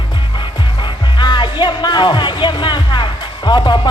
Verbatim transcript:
อ่าเยี่ยมมากค่ะเยี่ยมมากค่ะเอาต่อไป